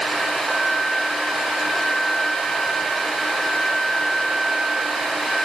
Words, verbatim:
(no speech)